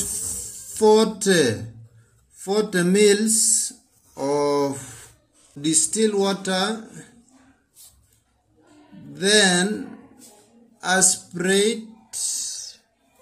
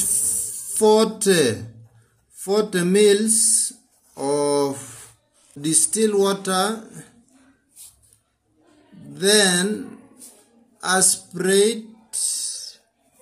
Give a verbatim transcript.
forty, forty mils of distilled water, then aspirate